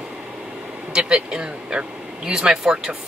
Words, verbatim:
dip it in, or use my fork to